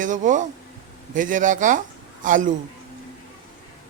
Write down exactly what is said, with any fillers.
দিয়ে দেবো ভেজে রাখা আলু।